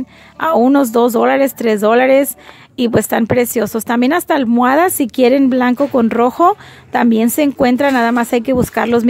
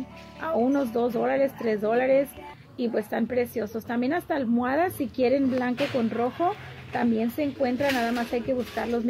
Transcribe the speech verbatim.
a unos dos dólares, tres dólares. Y pues están preciosos. También hasta almohadas, si quieren blanco con rojo, también se encuentran. Nada más hay que buscarlos.